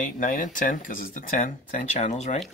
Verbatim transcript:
eight, nine, and ten, because it's the ten, ten channels, right?